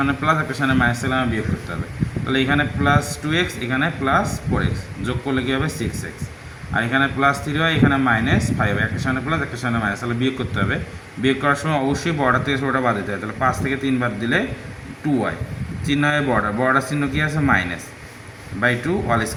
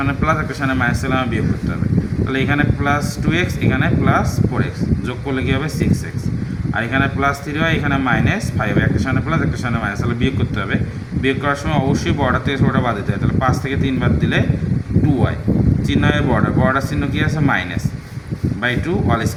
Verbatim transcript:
মানে প্লাস একটা সামনে মাইনাস থাকলে আমার বিয়োগ করতে হবে। তাহলে এখানে প্লাস টু এক্স, এখানে প্লাস ফোর এক্স, যোগ করলে কী হবে সিক্স এক্স, আর এখানে প্লাস থ্রি হয়, এখানে মাইনাস ফাইভ, একটা সামনে প্লাস একটা সামনে মাইনাস, তাহলে বিয়োগ করতে হবে। বিয়োগ করার সময় অবশ্যই বর্ডার থেকে ছোটোটা বাদ দিতে হয়। তাহলে পাঁচ থেকে তিন বাদ দিলে টু হয়, চিহ্ন হয় বর্ডার, বর্ডার চিহ্ন কী আছে মাইনাস বাই টু অল